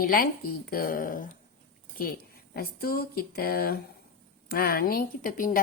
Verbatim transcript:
sembilan tiga. Okey. Lepas tu kita ha ni kita pindah